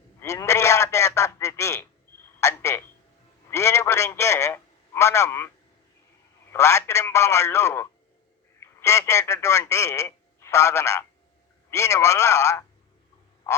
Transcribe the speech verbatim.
ఇంద్రియాతీత స్థితి అంటే దీని గురించే మనం రాత్రింబవళ్ళు చేసేటటువంటి సాధన. దీనివల్ల